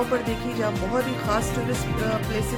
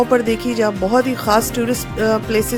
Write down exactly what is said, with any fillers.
पर देखिए जहाँ बहुत ही ख़ास टूरिस्ट प्लेसेस